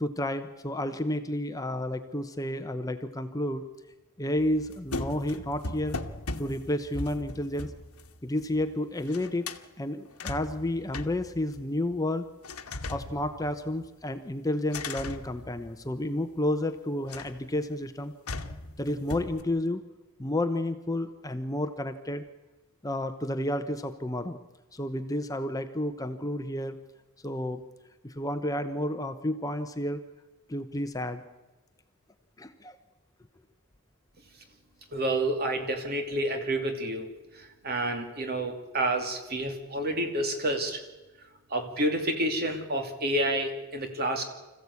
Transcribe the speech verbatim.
to thrive. So ultimately, uh, like to say, I would like to conclude, A I is no he- not here to replace human intelligence. It is here to elevate it. And as we embrace his new world of smart classrooms and intelligent learning companions, so we move closer to an education system that is more inclusive, more meaningful, and more connected uh, to the realities of tomorrow. So, with this, I would like to conclude here. So, if you want to add more a few points here, pl- please add. Well, I definitely agree with you. And, you know, as we have already discussed, a beautification of A I in the class